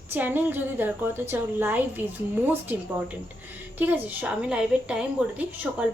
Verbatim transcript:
Channel যদি দাঁড় করাতে চাও লাইভ ইজ মোস্ট ইম্পর্টেন্ট, ঠিক আছে? আমি লাইভের টাইম বলে দিই, সকাল